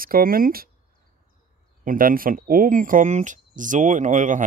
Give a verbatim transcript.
kommend und dann von oben kommt so in eure Hand.